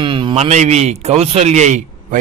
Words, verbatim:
மனைவி கௌசல்யை